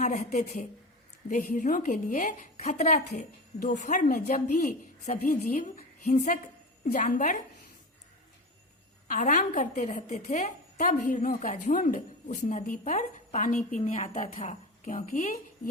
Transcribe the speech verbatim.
रहते थे। वे हिरणों के लिए खतरा थे। दोपहर में जब भी सभी जीव हिंसक जानवर आराम करते रहते थे, तब हिरणों का झुंड उस नदी पर पानी पीने आता था, क्योंकि